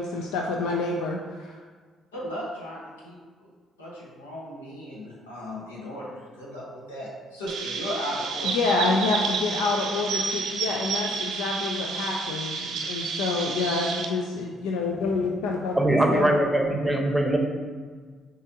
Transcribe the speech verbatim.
some stuff with my neighbor. Good luck trying to keep a bunch of grown men um in order. Good luck with that. Sister, you're out of order. Yeah, and you have to get out of order to, yeah, and that's exactly what happened. And so, yeah, you just, you know, when you come up. I mean, I'll be right back. I'll be right back.